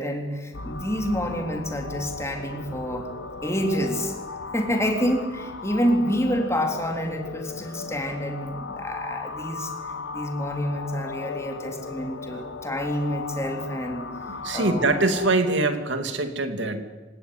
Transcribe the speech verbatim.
And these monuments are just standing for ages. I think even we will pass on and it will still stand. And uh, these these monuments are really a testament to time itself. And See, um, that is why they have constructed that.